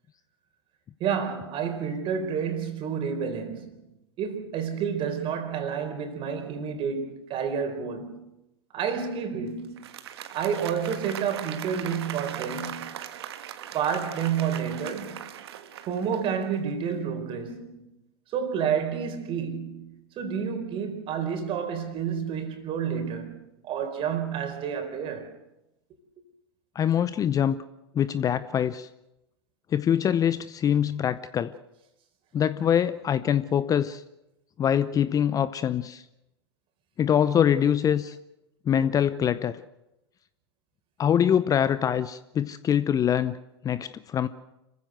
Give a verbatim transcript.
Yeah, I filter trends through relevance. If a skill does not align with my immediate career goal, I skip it. I also set a future list for trends, park them for later. FOMO can be detailed progress. So clarity is key. So do you keep a list of skills to explore later or jump as they appear? I mostly jump, which backfires. A future list seems practical. That way, I can focus while keeping options. It also reduces mental clutter. How do you prioritize which skill to learn next from?